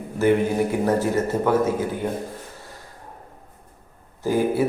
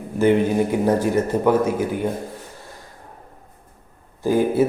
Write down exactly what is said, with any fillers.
ਦੇਵੀ ਜੀ ਨੇ ਕਿੰਨਾ ਚਿਰ ਇੱਥੇ ਭਗਤੀ ਕਰੀ ਆ। ਤੇ